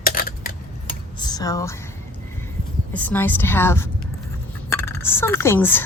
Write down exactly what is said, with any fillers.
So it's nice to have some things